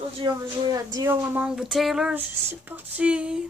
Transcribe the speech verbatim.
Aujourd'hui on va jouer à Deal Among the Tailors, c'est parti.